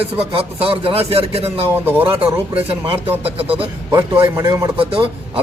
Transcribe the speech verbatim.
ಹತ್ತು ಸಾವಿರ ಜನ ಸೇರಿಕೆ ನಾವು ಒಂದು ಹೋರಾಟ ರೂಪರೇಷನ್ ಮಾಡ್ತೇವೆ ಅಂತಕ್ಕಂಥದ್ದು ಸ್ಪಷ್ಟವಾಗಿ ಮನವಿ ಮಾಡ್ಕೊತೇವೆ.